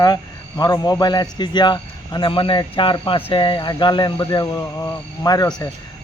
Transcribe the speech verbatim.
મારો મોબાઈલ આંચકી ગયા અને મને ચાર પાંચે આ ગાલે ને બધે માર્યો છે.